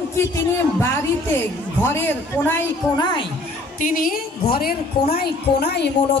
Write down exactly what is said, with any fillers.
তিনি বাড়িতে ঘরের কোনায় কোনায় তিনি ঘরের কোনায় কোনায় মূলত